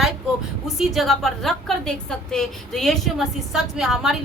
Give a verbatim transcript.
Life को उसी जगह पर रख कर देख सकते हैं। तो यीशु मसीह सच में हमारी